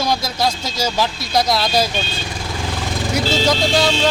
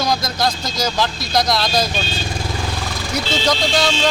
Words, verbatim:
আমাদের কাছ থেকে বাড়তি টাকা আদায় করছে। বিদ্যুৎ যতটা আমরা